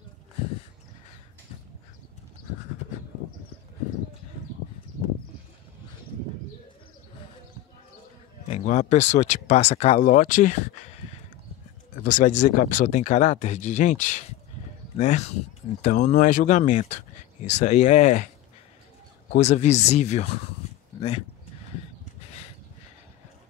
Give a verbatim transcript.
É igual a pessoa te passa calote, você vai dizer que a pessoa tem caráter de gente, né? Então não é julgamento. Isso aí é coisa visível, né?